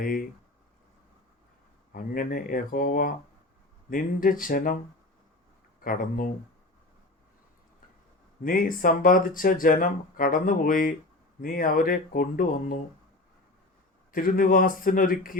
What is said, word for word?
അങ്ങനെ യഹോവ നിന്റെ ജനം കടന്നു. നീ സമ്പാദിച്ച ജനം കടന്നുപോയി. നീ അവരെ കൊണ്ടുവന്നു. തിരുനിവാസത്തിനൊരുക്കി